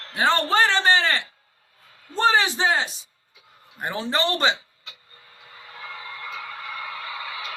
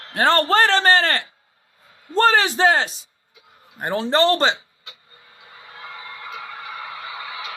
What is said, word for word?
You know, wait a minute. What is this? I don't know, but